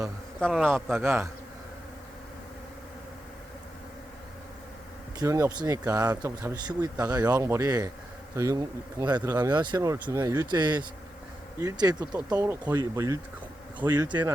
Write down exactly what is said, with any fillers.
따라 나왔다가 기운이 없으니까 좀 잠시 쉬고 있다가 여왕벌이 저 공사에 들어가면 신호를 주면 일제히 일제히 또 떠오르 거의 뭐 일, 거의 일제히는